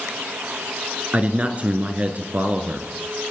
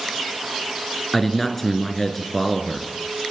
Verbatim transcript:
I did not turn my head to follow her.